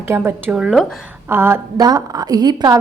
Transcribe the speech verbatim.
ക്കാൻ പറ്റുള്ളൂ. ഈ പ്രാവശ്യം